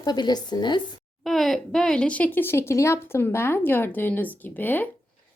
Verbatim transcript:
yapabilirsiniz. Böyle, böyle şekil şekil yaptım ben gördüğünüz gibi.